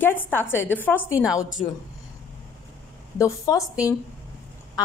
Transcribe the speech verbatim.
get started, the first thing I'll do, the first thing